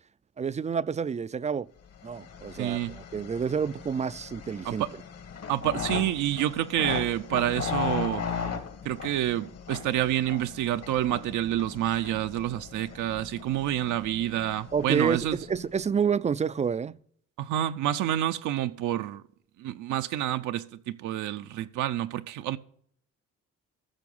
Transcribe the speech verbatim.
había sido una pesadilla y se acabó. No, o sea, sí. que debe ser un poco más inteligente. Apa- apa- sí, y yo creo que para eso creo que estaría bien investigar todo el material de los mayas, de los aztecas y cómo veían la vida. Ok, Bueno, es, eso es, es... es- ese es muy buen consejo, ¿eh? Ajá, más o menos como por, más que nada por este tipo del ritual, ¿no? Porque vamos